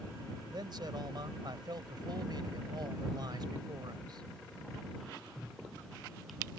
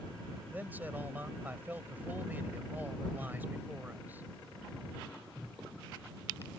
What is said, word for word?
Then said Alma, I felt the full meaning of all that lies before us.